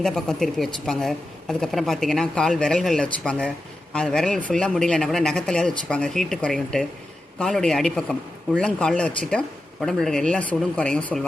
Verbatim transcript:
இந்த பக்கம் திருப்பி வச்சுப்பாங்க. அதுக்கப்புறம் பார்த்திங்கன்னா கால் விரல்களில் வச்சுப்பாங்க. அது விரல் ஃபுல்லாக முடியலன்னா கூட நகத்துலையாவது வச்சுப்பாங்க, ஹீட்டு குறையும்ட்டு. காலுடைய அடிப்பக்கம் உள்ளங்காலில் வச்சுட்டா உடம்புல எல்லா சூடும் குறையும் சொல்லுவாங்க.